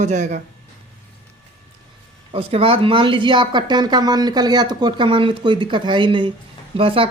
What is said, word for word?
हो जाएगा। उसके बाद मान लीजिए आपका टेन का मान निकल गया तो कोट का मान में तो कोई दिक्कत है ही नहीं, बस आप